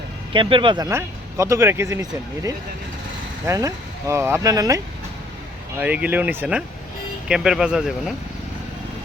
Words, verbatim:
ক্যাম্পের বাজার না? কত করে কেজি নিচ্ছেন এটি জানেন না? ও আপনার নাই এগুলিও নিচ্ছে না? ক্যাম্পের বাজার যাবো না?